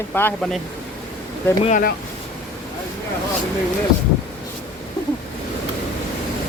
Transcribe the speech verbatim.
ไปบัดนี้ได้เมื่อแล้ว